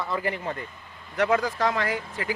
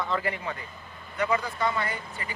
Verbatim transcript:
ऑर्गॅनिकमध्ये जबरदस्त काम आहे. सेटिंग